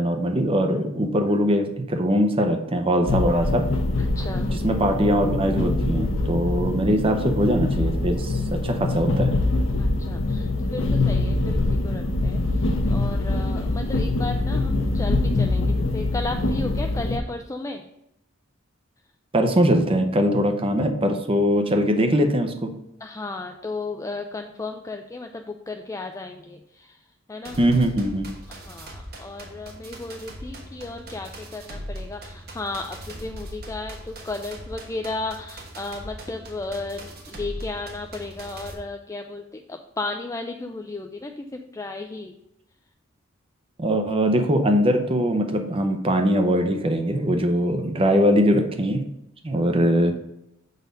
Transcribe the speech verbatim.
Normally, और ऊपर वो लोग एक रूम सा रखते हैं, हॉल सा बड़ा सा, अच्छा, जिसमें पार्टियाँ ऑर्गेनाइज होती हैं। तो मेरे हिसाब से हो जाना चाहिए, स्पेस अच्छा खासा होता है। अच्छा, फिर तो सही है, फिर उसी को रखते हैं। और मतलब एक बार ना हम चल भी चलेंगे, जैसे कल आप फ्री हो क्या, कल या परसों में? परसों चलते हैं, कल थोड़ा काम है, परसों चल के देख लेते हैं उसको। हाँ, तो कंफर्म करके मतलब बुक करके आ जाएंगे, है ना? हम्म हम्म हम्म हम्म। हाँ, और मैं ये बोल रही थी कि और क्या क्या करना पड़ेगा। हाँ, अब जैसे होली का है तो कलर्स वगैरह अ, मतलब अ, लेके आना पड़ेगा। और अ, क्या बोलते, अब पानी वाली भी होली होगी ना कि सिर्फ ड्राई ही? अ, देखो अंदर तो मतलब हम पानी अवॉइड ही करेंगे, वो जो ड्राई वाली जो रखेंगे। और